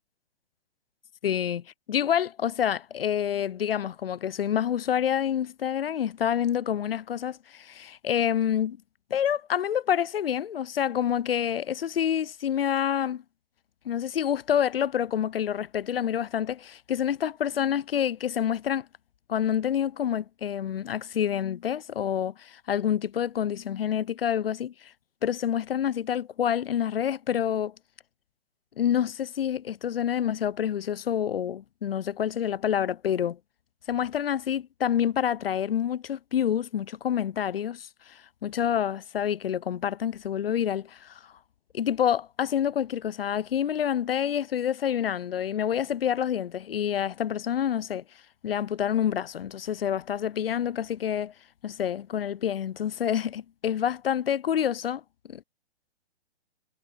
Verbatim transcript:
Sí, yo igual, o sea, eh, digamos como que soy más usuaria de Instagram y estaba viendo como unas cosas, em, pero a mí me parece bien, o sea, como que eso sí, sí me da, no sé si gusto verlo, pero como que lo respeto y lo miro bastante, que son estas personas que, que se muestran cuando han tenido como em, accidentes o algún tipo de condición genética o algo así, pero se muestran así tal cual en las redes, pero... No sé si esto suena demasiado prejuicioso o no sé cuál sería la palabra, pero se muestran así también para atraer muchos views, muchos comentarios, muchos, ¿sabes? Que lo compartan, que se vuelva viral. Y tipo, haciendo cualquier cosa. Aquí me levanté y estoy desayunando y me voy a cepillar los dientes. Y a esta persona, no sé, le amputaron un brazo. Entonces se va a estar cepillando casi que, no sé, con el pie. Entonces es bastante curioso.